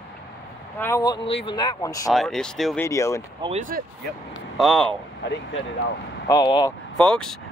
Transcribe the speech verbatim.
I wasn't leaving that one short. Right, it's still videoing. Oh, is it? Yep. Oh. I didn't cut it off. Oh, well, folks,